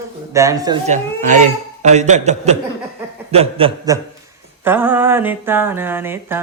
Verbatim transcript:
dance കളിച്ച താനെ താനാനെ താ